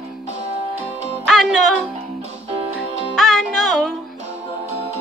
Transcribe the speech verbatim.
I know, I know.